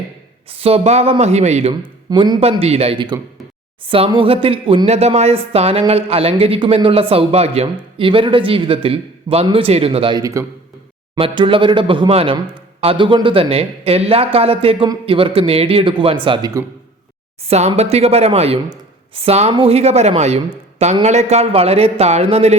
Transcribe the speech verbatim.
സ്വഭാവ മഹിമയിലും മുൻപന്തിയിലായിരിക്കും. സമൂഹത്തിൽ ഉന്നതമായ സ്ഥാനങ്ങൾ അലങ്കരിക്കുമെന്നുള്ള സൗഭാഗ്യം ഇവരുടെ ജീവിതത്തിൽ വന്നുചേരുന്നതായിരിക്കും. മറ്റുള്ളവരുടെ ബഹുമാനം അതുകൊണ്ട് തന്നെ എല്ലാ കാലത്തേക്കും ഇവർക്ക് നേടിയെടുക്കുവാൻ സാധിക്കും. സാമ്പത്തികപരമായും സാമൂഹികപരമായും തങ്ങളെക്കാൾ വളരെ താഴ്ന്ന നിലയിൽ